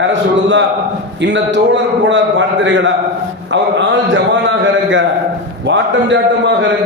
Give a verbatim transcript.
ரசூலுல்லாஹ் இந்த தோழர் போனார் பார்த்தீர்களா, அவர் ஆள் ஜவானாக இருக்க, வாட்டம் சாட்டமாக இருக்க,